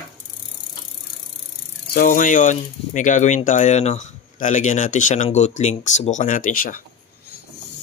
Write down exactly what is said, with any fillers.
So ngayon, may gagawin tayo, no. Lalagyan natin siya ng goat link. Subukan natin siya.